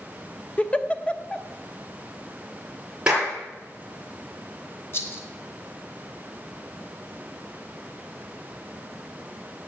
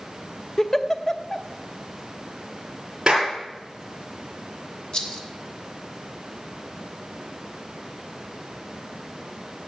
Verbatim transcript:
(no speech)